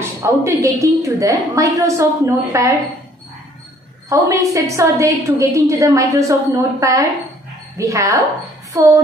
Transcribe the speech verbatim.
How to get into the Microsoft Notepad? How many steps are there to get into the Microsoft Notepad? We have four